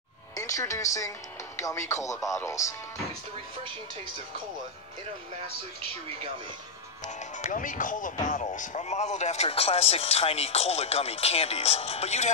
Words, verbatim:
Introducing Gummy Cola Bottles. It's the refreshing taste of cola in a massive chewy gummy. Gummy Cola Bottles are modeled after classic tiny cola gummy candies, but you'd have